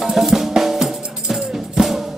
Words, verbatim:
(no speech)